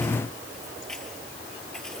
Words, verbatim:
(no speech)